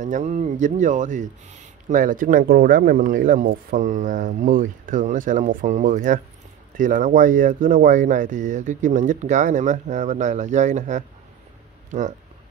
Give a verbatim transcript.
nhấn dính vô thì này là chức năng chronograph này mình nghĩ là một phần mười, thường nó sẽ là một phần mười ha. Thì là nó quay, cứ nó quay này thì cái kim là nhích cái này mà à, bên này là dây nè ha. À.